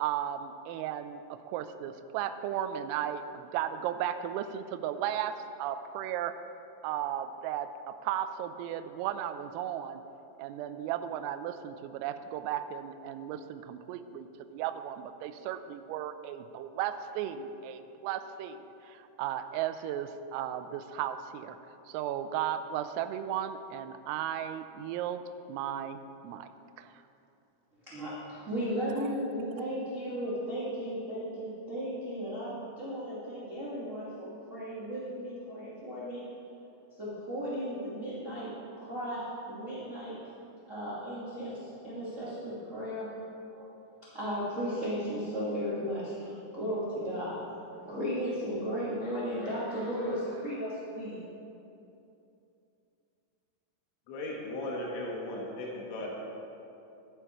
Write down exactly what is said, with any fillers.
Um, and of course, this platform, and I have got to go back and listen to the last uh, prayer uh, that Apostle did. One I was on, and then the other one I listened to, but I have to go back and, and listen completely to the other one. But they certainly were a blessing, a blessing, uh, as is uh, this house here. So God bless everyone, and I yield my mic. We love you. Thank you. Thank you. Thank you. Thank you. And I do want to thank everyone for praying with me, praying for me, supporting the midnight cry, the midnight uh, intense intercessory prayer. I appreciate you so very much. Glory to God. Greetings and great morning, Doctor Lewis. Greet us, please. Great morning, everyone. Thank you, God.